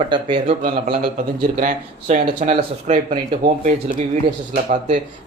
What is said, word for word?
பட்ட பெயர்கள் நல்ல பலங்கள் பதிஞ்சிருக்கிறேன். ஸோ என்னோட சேனலை சப்ஸ்கிரைப் பண்ணிவிட்டு ஹோம் பேஜில் போய் வீடியோஸில் பார்த்து